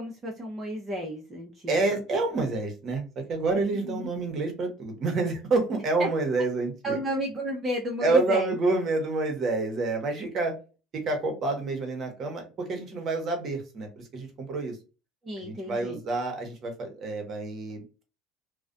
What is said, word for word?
Como se fosse um Moisés antigo. É é o Moisés, né, só que agora eles dão um nome inglês pra tudo, mas é o é o Moisés É o antigo. nome gourmet do É o nome Moisés. gourmet do Moisés, é, mas fica fica acoplado mesmo ali na cama, porque a gente não vai usar berço, né, por isso que a gente comprou isso. A Sim, gente vai entendi. usar a gente vai fa eh, vai